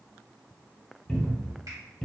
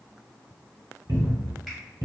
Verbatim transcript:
(no speech)